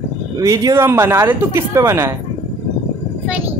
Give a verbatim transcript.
Video हम बना रहे तो किस पे बनाए? फनी।